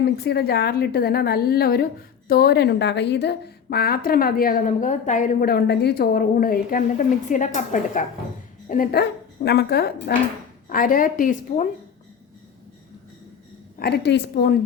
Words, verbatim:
മിക്സിയുടെ ജാറിലിട്ട് തന്നെ നല്ലൊരു തോരൻ ഉണ്ടാക്കാം. ഇത് മാത്രം മതിയാകാം, നമുക്ക് തൈരും കൂടെ ഉണ്ടെങ്കിൽ ചോറ് ഊണ് കഴിക്കാം. എന്നിട്ട് മിക്സിയുടെ കപ്പ് എടുക്കാം. എന്നിട്ട് നമുക്ക് അര ടീസ്പൂൺ അര ടീസ്പൂൺ